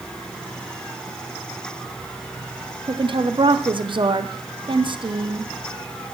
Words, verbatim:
Cook until the broth is absorbed, then steam.